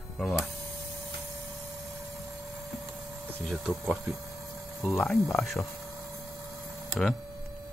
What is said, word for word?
Vamos lá. Injetou o corpo lá embaixo, ó. Tá vendo?